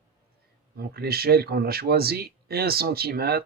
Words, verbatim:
Donc l'échelle qu'on a choisie, un centimètre